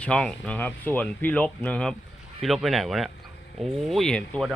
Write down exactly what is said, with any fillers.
ช่องนะครับส่วนพี่ลบนะครับพี่ลบไปไหนวะเนี่ยโอ้ยเห็นตัว